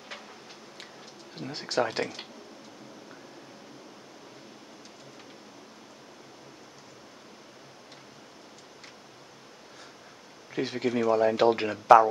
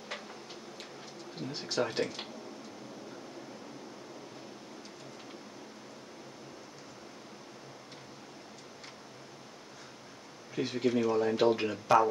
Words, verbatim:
Isn't this exciting? Please forgive me while I indulge in a barrel